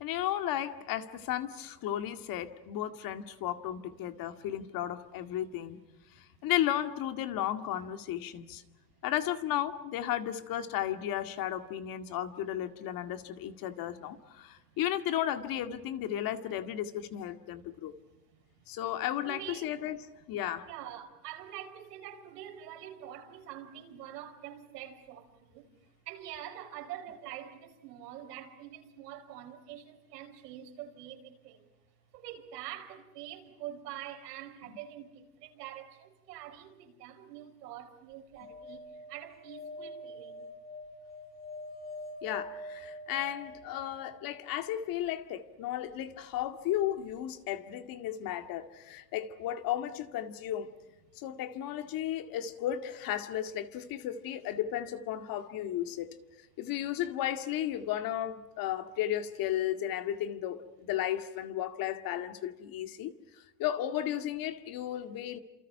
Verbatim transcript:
And you know, like as the sun slowly set, both friends walked home together, feeling proud of everything. And they learned through their long conversations. And as of now, they had discussed ideas, shared opinions, argued a little, and understood each other's now. Even if they don't agree everything, they realize that every discussion helped them to grow. So I would like to say Today, this. Yeah. yeah, I would like to say that today really taught me something. One of them said softly, and yeah, the other replied with a small that even small conversations can change the way we think. So with that, they waved goodbye and headed in different directions, carrying with them new thoughts, new clarity, and a peaceful feeling. Yeah, and uh, like as I feel like technology, like how you use everything is matter, like what how much you consume. So technology is good as well as like fifty fifty. It depends upon how you use it. If you use it wisely, you're gonna uh, upgrade your skills and everything. The the life and work life balance will be easy. You're overusing it, you will be